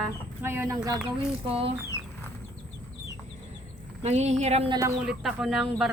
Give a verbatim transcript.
Ngayon ang gagawin ko, manghihiram na lang ulit ako ng bar